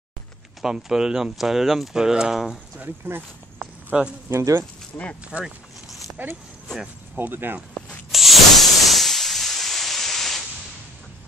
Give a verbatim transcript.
Bum ba dum ba dum ba. Ready? Come here. Really? You gonna do it? Come here. Hurry. Ready? Yeah. Hold it down.